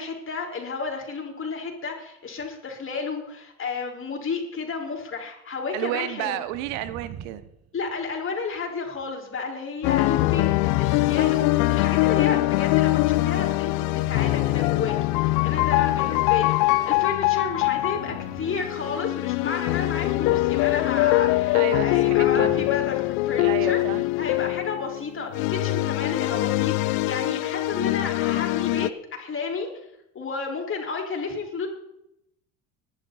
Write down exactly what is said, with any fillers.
حته، الهواء داخله من كل حته، الشمس داخلاله، آه مضيء كده مفرح، هواه كمان الوان بقى، حلو. قولي لي الوان كده. لا الالوان الهاديه خالص بقى اللي هي البيت، البيانو، الحاجات اللي هي بجد لما تشوفيها بتحسي بسعاده كده جواكي. انا ده بالنسبه لي الفرنتشر مش عايزاه يبقى كتير خالص، مش معنى ان انا معايا فلوس يبقى انا ه- ايوه هيبقى في مبالغ في الفرنتشر، ايوه هيبقى حاجه بسيطه. الكيتشن كمان هيبقى بسيط، يعني حاسه ان انا هبني بيت احلامي وممكن اه يكلفني فلوس